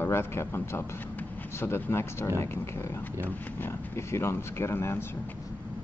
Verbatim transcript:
a red cap on top, so that next turn yeah. I can kill you. Yeah. Yeah. If you don't get an answer.